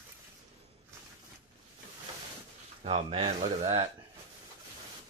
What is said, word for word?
Oh man, look at that.